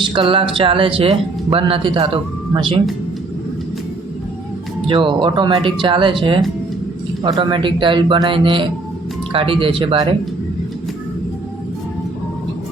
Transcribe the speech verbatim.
વીસ કલાક ચાલે છે, બંધ નથી થતું મશીન. જો ઓટોમેટિક ચાલે છે, ઓટોમેટિક ટાઇલ બનાવીને કાઢી દે છે બારે.